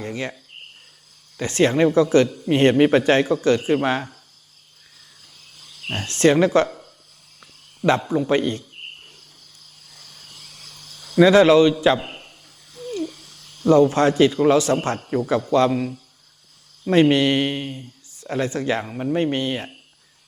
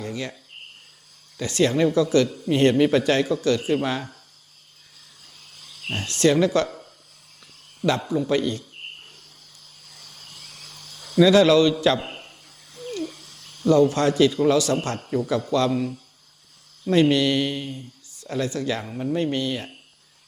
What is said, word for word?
อย่างเงี้ยแต่เสียงนี่มันก็เกิดมีเหตุมีปัจจัยก็เกิดขึ้นมาเสียงนั้นก็ดับลงไปอีกนี่ถ้าเราจับเราพาจิตของเราสัมผัสอยู่กับความไม่มีอะไรสักอย่างมันไม่มีอ่ะ